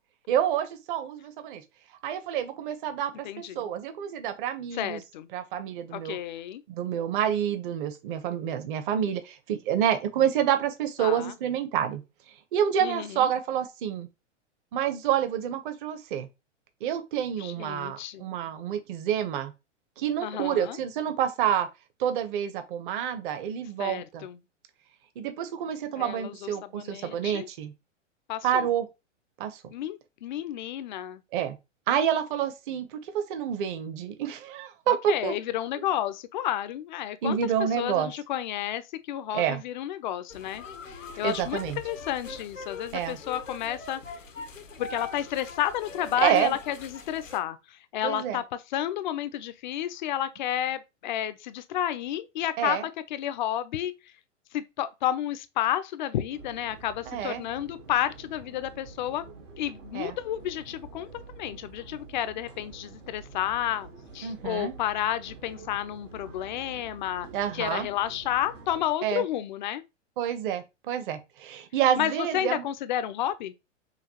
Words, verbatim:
Eu hoje só uso meu sabonete. Aí eu falei: "Vou começar a dar para as Entendi. pessoas", e eu comecei a dar para amigos, Certo. para família do meu Ok. do meu marido, meus minha fa minhas minha família, fi né, eu comecei a dar para as pessoas Tá. experimentarem. E um dia minha Uhum. sogra falou assim: "Mas olha, eu vou dizer uma coisa para você, eu tenho uma Gente. uma um eczema que não cura, Aham. se você não passar toda vez a pomada, ele volta". Certo. E depois que eu comecei a tomar Ela banho com o usou o seu com o seu sabonete, sabonete, passou. parou, passou. Men menina. É. Aí ela falou assim: "Por que você não vende?" Ok, virou um negócio, claro. É, E quantas virou um pessoas a gente negócio. conhece que o hobby É. vira um negócio, né. Eu acho muito Exatamente. interessante isso, às vezes a É. pessoa começa porque ela tá estressada no trabalho e ela É. quer desestressar. Ela Pois tá é. passando um momento difícil e ela quer, eh, se distrair e acaba É. que aquele hobby se to toma um espaço da vida, né, acaba se É. tornando parte da vida da pessoa e É. muda o objetivo completamente. O objetivo que era de repente desestressar ou Uhum. parar de pensar num problema, que era Aham. relaxar, toma outro É. rumo, né. Pois é, pois é. E às Mas você vezes ainda é considera um hobby?